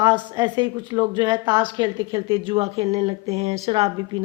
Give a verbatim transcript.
ताश, ऐसे ही कुछ लोग जो है ताश खेलते खेलते जुआ खेलने लगते हैं, शराब भी पीने